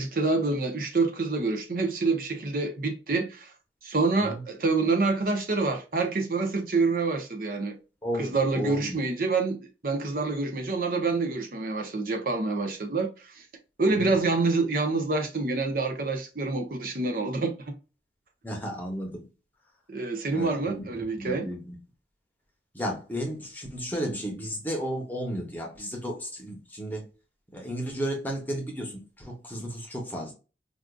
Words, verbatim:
tedavi bölümünden üç dört kızla görüştüm. Hepsiyle bir şekilde bitti. Sonra tabii bunların arkadaşları var. Herkes bana sırt çevirmeye başladı yani. Of, kızlarla of. görüşmeyince ben ben kızlarla görüşmeyince onlar da benimle görüşmemeye başladı. Cephe almaya başladılar. Öyle biraz yalnız yalnızlaştım. Genelde arkadaşlıklarım okul dışından oldu. Anladım. Ee, senin var mı öyle bir hikaye? Ya ben şimdi şöyle bir şey bizde ol, olmuyordu ya. Bizde de şimdi ya İngilizce öğretmenlikleri biliyorsun. Çok kız nüfusu çok fazla.